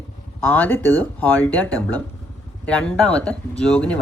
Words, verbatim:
ആദ്യത്തേത് ഹാൾഡിയ ടെമ്പിളും രണ്ടാമത്തെ ജോഗിനി